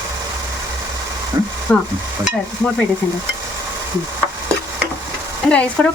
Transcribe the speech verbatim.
మూత పెట్టేసింది రైస్ కూడా